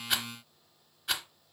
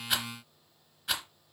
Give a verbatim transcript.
(no speech)